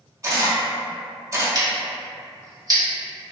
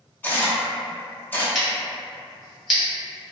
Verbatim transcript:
(no speech)